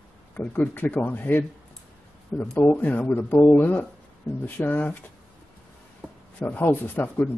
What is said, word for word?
Got a good click-on head with a ball, you know, with a ball in it in the shaft, so it holds the stuff good and